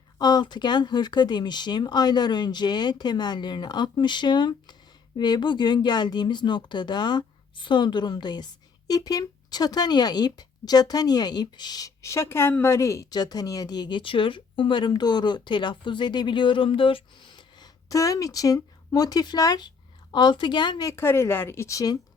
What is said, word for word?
Altıgen hırka demişim. Aylar önce temellerini atmışım. Ve bugün geldiğimiz noktada son durumdayız. İpim Çatanya ip, Catania ip, Şakenmari Catania diye geçiyor. Umarım doğru telaffuz edebiliyorumdur. Tığım için motifler altıgen ve kareler için